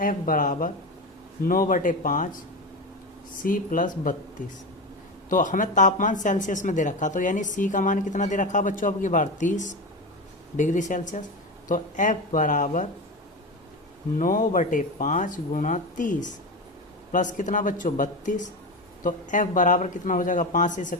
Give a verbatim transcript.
F बराबर नौ बटे पाँच सी प्लस बत्तीस। तो हमें तापमान सेल्सियस में दे रखा, तो यानी सी का मान कितना दे रखा बच्चों, अब की बार तीस डिग्री सेल्सियस। तो एफ बराबर नौ बटे पाँच गुणा तीस प्लस कितना बच्चों बत्तीस। तो एफ बराबर कितना हो जाएगा, पाँच से